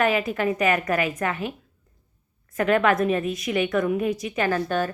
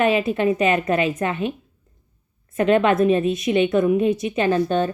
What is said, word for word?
या ठिकाणी तयार करायचा आहे। सगळ्या बाजूंनी आधी शिलाई करून घ्यायची, त्यानंतर